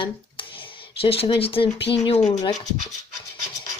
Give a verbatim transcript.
Że jeszcze będzie ten pieniążek.